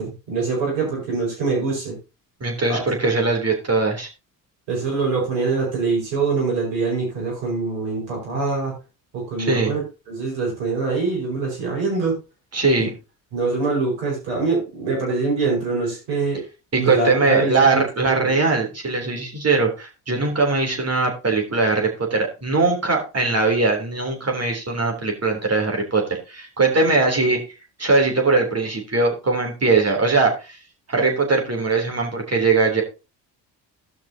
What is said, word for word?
Y no sé por qué, porque no es que me guste. Entonces, ¿por qué se las vio todas? Eso lo, lo ponían en la televisión o me las veía en mi casa con mi papá o con mi Sí, abuela. Entonces las ponían ahí y yo me las iba viendo. Y sí. no soy maluca, es- a mí me parecen bien, pero no es que Y la, la cuénteme, vista la, la real, si le soy sincero, yo nunca me hice una película de Harry Potter, nunca en la vida, nunca me he visto una película entera de Harry Potter. Cuénteme así, suavecito por el principio, cómo empieza. O sea, Harry Potter primero se llama porque llega allá.